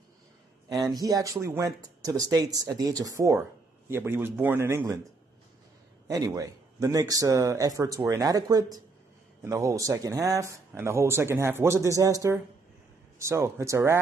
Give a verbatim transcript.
And he actually went to the States at the age of four. Yeah, but he was born in England. Anyway, the Knicks' uh, efforts were inadequate in the whole second half. And the whole second half was a disaster. So, it's a wrap.